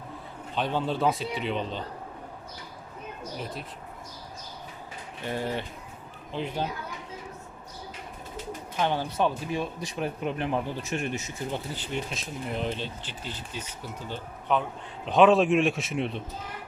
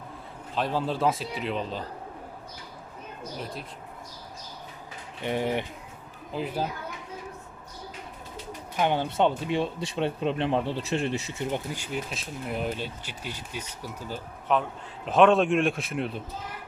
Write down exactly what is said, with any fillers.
Hayvanları dans ettiriyor vallahi. Lötik. Ee, o yüzden hayvanların sağlıklı bir dış problem vardı. O da çözüldü şükür. Bakın hiçbiri kaşınmıyor öyle ciddi ciddi sıkıntılı. Har harala gürele kaşınıyordu.